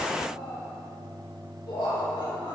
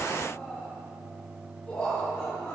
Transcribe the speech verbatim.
(no speech)